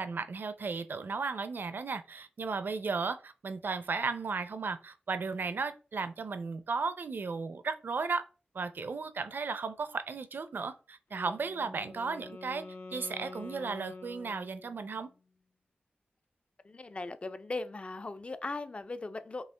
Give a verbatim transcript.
lành mạnh, healthy, tự nấu ăn ở nhà đó nha. Nhưng mà bây giờ á, mình toàn phải ăn ngoài không à, và điều này nó làm cho mình có cái nhiều rắc rối đó, và, kiểu, cảm thấy là không có khỏe như trước nữa. Thì hổng biết là bạn có những cái chia sẻ cũng như là lời khuyên nào dành cho mình hông? Vấn đề này là cái vấn đề mà hầu như ai mà bây giờ bận rộn